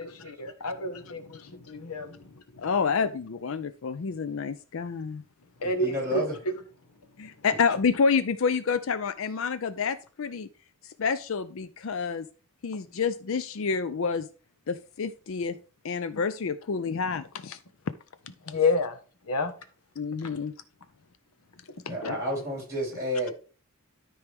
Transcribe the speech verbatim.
this year. I really think we should do him. Oh, that'd be wonderful. He's a nice guy. And he's and, uh, before you before you go, Tyrone and Monica, that's pretty special because he's just this year was the fiftieth anniversary of Cooley High. Yeah, yeah. Mm-hmm. I, I was going to just add,